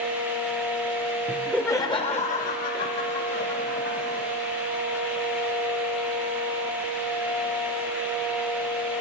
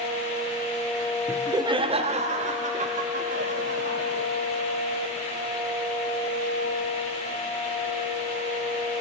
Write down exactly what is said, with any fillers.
(no speech)